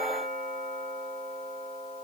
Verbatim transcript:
(no speech)